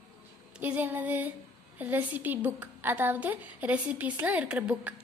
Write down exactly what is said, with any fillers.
இது என்னது? Recipe book, அதாவது ரெசிபீஸ்லாம் இருக்கிற புக்.